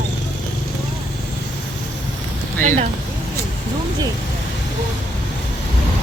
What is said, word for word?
Zoom ചെയ്യും.